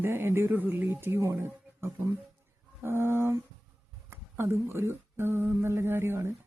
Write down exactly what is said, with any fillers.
എൻ്റെ ഒരു റിലേറ്റീവാണ്. അപ്പം അതും ഒരു നല്ല കാര്യമാണ്.